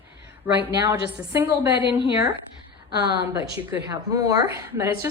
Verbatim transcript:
Right now, just a single bed in here, um, but you could have more, but it's just